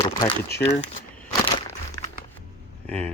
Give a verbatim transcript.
little package here. And